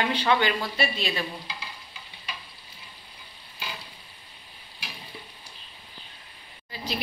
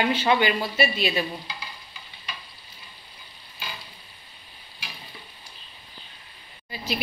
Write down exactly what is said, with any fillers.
আমি সব এর মধ্যে দিয়ে দেব। চিকেন